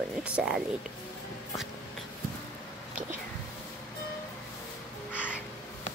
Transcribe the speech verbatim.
salad. Okay.